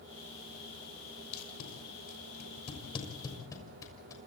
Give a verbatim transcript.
(no speech)